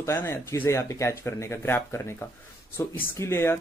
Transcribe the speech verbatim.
होता है ना यार चीजें यहाँ पे कैच करने का, ग्रैब करने का। सो so, इसके लिए यार